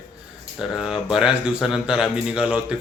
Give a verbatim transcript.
तर बऱ्याच दिवसानंतर आम्ही निघालो होते